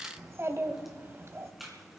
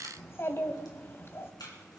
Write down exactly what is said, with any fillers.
Aduh.